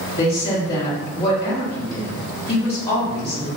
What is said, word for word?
They said that whatever he did, he was always